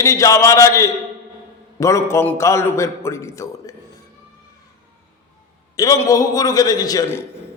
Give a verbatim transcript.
তিনি যাওয়ার আগে বড় কঙ্কাল রূপের পরিণত হলেন। এবং বহু গুরুকে দেখেছি আমি,